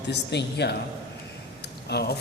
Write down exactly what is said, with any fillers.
this thing here of